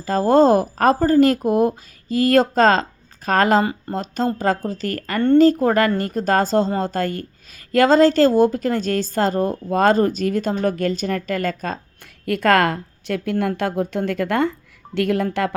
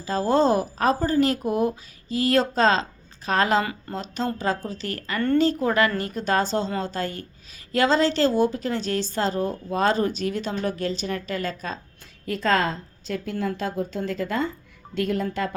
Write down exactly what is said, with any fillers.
అంటావో అప్పుడు నీకు ఈ యొక్క కాలం మొత్తం ప్రకృతి అన్నీ కూడా నీకు దాసోహం అవుతాయి. ఎవరైతే ఓపికను జయిస్తారో వారు జీవితంలో గెలిచినట్టే లెక్క. ఇక చెప్పిందంతా గుర్తుంది కదా, దిగులంతా